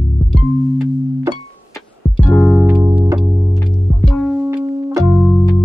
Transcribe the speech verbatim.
(no speech)